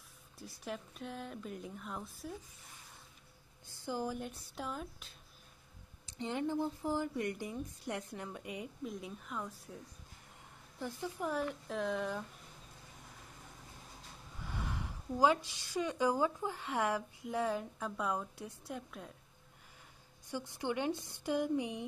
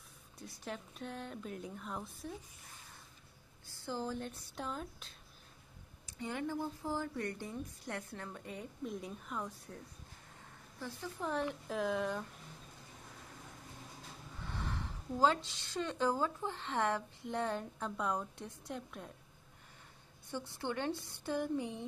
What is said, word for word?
this chapter, building houses. So let's start. Here number four, buildings. Lesson number eight, building houses. First of all, uh, what should uh, what we have learned about this chapter? So students, tell me